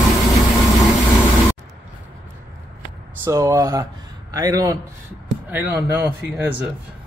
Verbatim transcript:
So uh, I don't, I don't know if you guys have